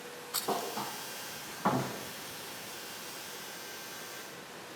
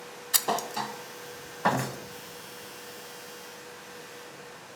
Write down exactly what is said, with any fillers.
(no speech)